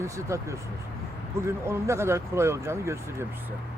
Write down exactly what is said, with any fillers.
Siz takıyorsunuz. Bugün onun ne kadar kolay olacağını göstereceğim size.